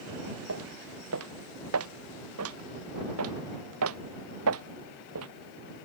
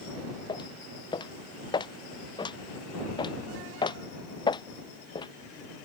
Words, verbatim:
(no speech)